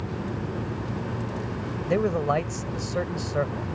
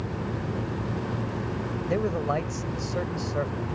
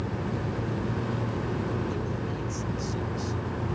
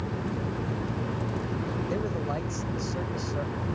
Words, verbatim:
They were the lights in a certain circle.